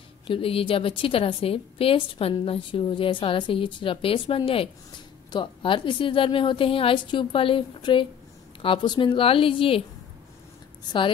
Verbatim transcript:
जो ये जब अच्छी तरह से पेस्ट बनना शुरू हो जाए, सारा से ये चीज़ पेस्ट बन जाए, तो अर्थ इसी दर में होते हैं आइस क्यूब वाले ट्रे, आप उसमें डाल लीजिए सारे